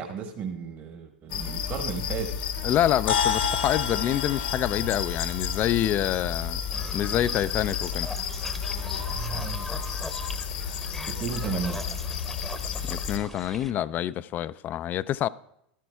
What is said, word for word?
احداث من من القرن اللي فات. لا لا بس بس حائط برلين ده مش حاجه بعيده قوي يعني، مش زي مش زي تايتانيك وكده. اتنين وتمانين اتنين وتمانين لا بعيده شويه بصراحه، هي تسعة